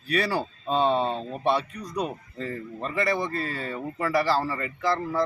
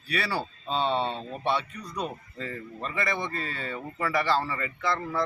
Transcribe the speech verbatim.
ಏನು ಒಬ್ಬ ಅಕ್ಯೂಸ್ಡು ಹೊರಗಡೆ ಹೋಗಿ ಉಳ್ಕೊಂಡಾಗ ಅವನ ರೆಡ್ ಕಾರ್ನರ್